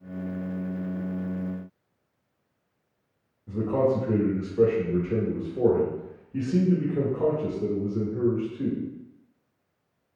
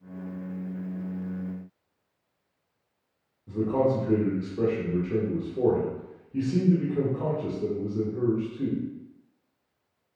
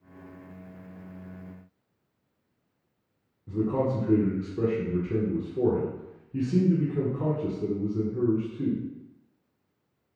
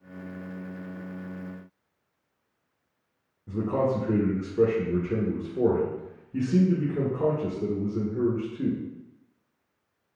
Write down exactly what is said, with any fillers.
As the concentrated expression returned to his forehead, he seemed to become conscious that it was in hers too.